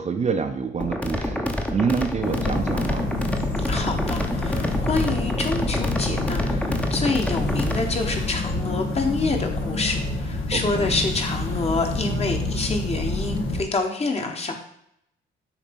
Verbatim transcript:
和月亮有关的故事，您能给我讲讲吗？好啊，关于中秋节呢，最有名的就是嫦娥奔月的故事，说的是嫦娥因为一些原因飞到月亮上，